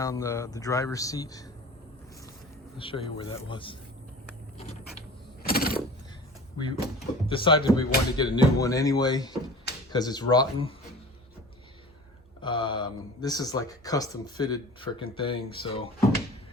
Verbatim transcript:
on the, the driver's seat. I'll show you where that was. We decided we wanted to get a new one anyway because it's rotten. Um, this is like a custom fitted freaking thing, so